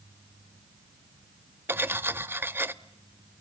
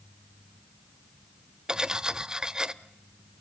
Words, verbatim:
(no speech)